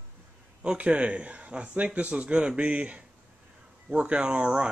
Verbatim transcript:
Okay, I think this is going to be work out all right.